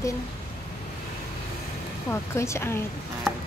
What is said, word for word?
tin hoặc cưới cho ai